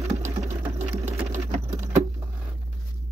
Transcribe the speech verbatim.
(no speech)